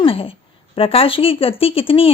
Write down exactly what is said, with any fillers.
है। प्रकाश की गति कितनी है?